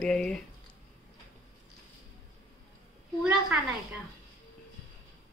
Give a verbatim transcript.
ये पूरा खाना है क्या?